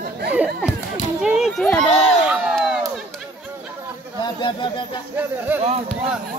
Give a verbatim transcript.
这是觉得。